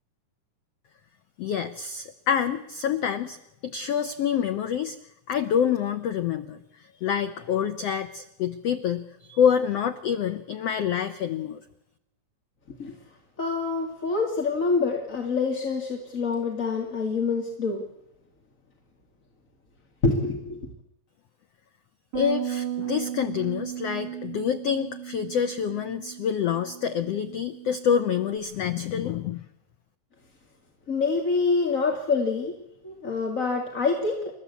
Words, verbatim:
Yes, and sometimes it shows me memories I don't want to remember, like old chats with people who are not even in my life anymore. Uh, phones remember uh, relationships longer than uh, humans do. If this continues, like, do you think future humans will lose the ability to store memories naturally? Maybe not fully, uh, but I think